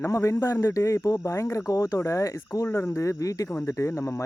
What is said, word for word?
நம்ம வெண்பா இருந்துட்டு இப்போது பயங்கர கோவத்தோட ஸ்கூல்லேருந்து வீட்டுக்கு வந்துட்டு நம்ம